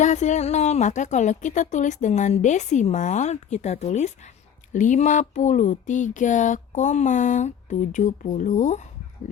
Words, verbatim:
hasilnya nol, maka kalau kita tulis dengan desimal, kita tulis lima puluh tiga koma tujuh puluh